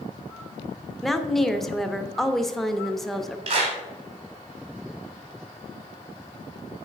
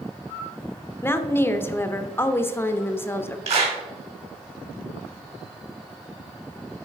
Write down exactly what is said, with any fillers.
Mountaineers, however, always find in themselves a